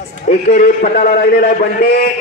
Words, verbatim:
एकेरी पटाला राहिलेला आहे बंटी.